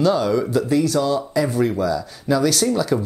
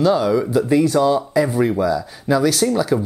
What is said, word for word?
know that these are everywhere. Now, they seem like a